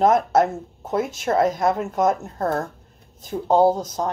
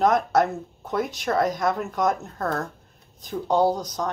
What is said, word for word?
not, I'm quite sure I haven't gotten her through all the signs.